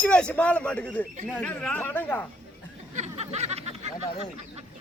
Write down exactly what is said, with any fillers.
வச்சு மாலை மாட்டுக்குது பணங்க